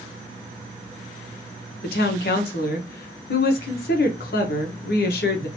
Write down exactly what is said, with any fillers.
The town councillor, who was considered clever, reassured the